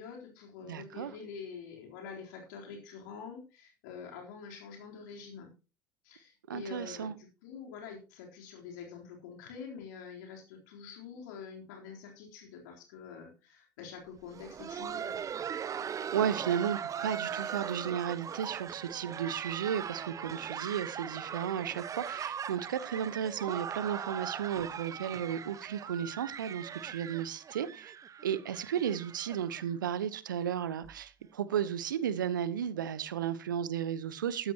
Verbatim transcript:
pour, heu, D'accord. repérer les voilà, les facteurs récurrents, heu, avant un changement de régime et heu, Intéressant. du coup, voilà, il s'appuie sur des exemples concrets, mais heu, il reste toujours, heu, une part d'incertitude parce que, heu, bah, chaque contexte est unique. Ouais, finalement, on peut pas du tout faire de généralité sur ce type de sujet parce que comme tu dis, heu, c'est différent à chaque fois. Mais en tout cas très intéressant. Il y a plein d'informations, heu, pour lesquelles j'avais aucune connaissance là, dans ce que tu viens de me citer. Et est-ce que les outils dont tu me parlais tout à l'heure là, ils proposent aussi des analyses, bah, sur l'influence des réseaux sociaux?